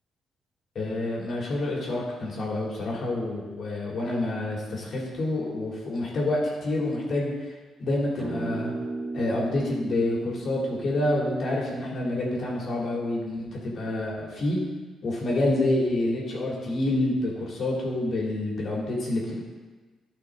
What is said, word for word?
آآ شغل الHR كان صعب أوي بصراحة، و وأنا ما استسخفته وف ومحتاج وقت كتير، ومحتاج دايمًا تبقى آآ updated بكورسات وكده، وأنت عارف إن إحنا المجال بتاعنا صعب أوي إن أنت تبقى فيه، وفي مجال زي الHR تقيل بكورساته بال بالupdates اللي بتبقى